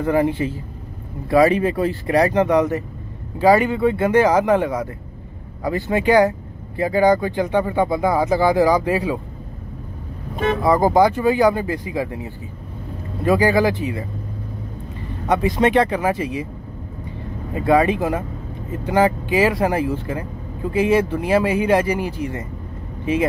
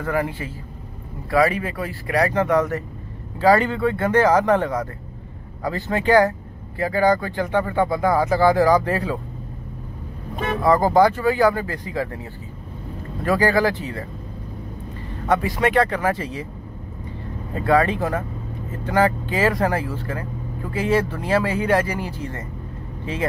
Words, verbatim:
नजर आनी चाहिए। गाड़ी पे कोई स्क्रैच ना डाल दे, गाड़ी पे कोई गंदे हाथ ना लगा दे। अब इसमें क्या है कि अगर आप कोई चलता फिरता बंदा हाथ लगा दे और आप देख लो, आपको बात चुभेगी, आपने बेइज्जती कर देनी उसकी, जो कि गलत चीज़ है। अब इसमें क्या करना चाहिए, गाड़ी को ना इतना केयर से ना यूज़ करें, क्योंकि ये दुनिया में ही रह जानी चीज़ें, ठीक है।